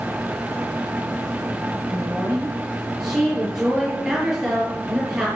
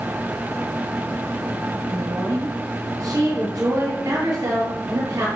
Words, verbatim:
She enjoyed, found herself in the path